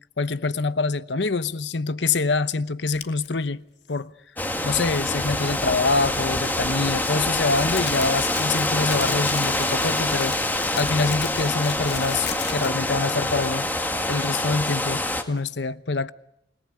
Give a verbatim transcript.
cualquier persona para ser tu amigo. Eso siento que se da, siento que se construye por, no sé, segmentos de trabajo, cercanía, todo eso se va dando y ya vas, el círculo se va reduciendo poco a poco, pero al final siento que son las personas que realmente van a estar para uno el resto del tiempo que uno esté pues acá.